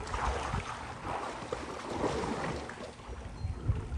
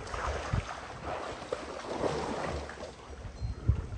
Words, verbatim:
(no speech)